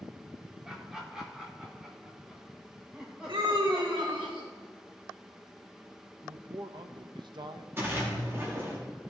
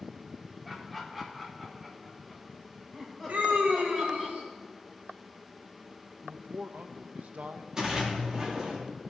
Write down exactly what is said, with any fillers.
Four uncles died.